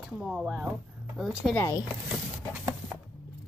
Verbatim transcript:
tomorrow or today.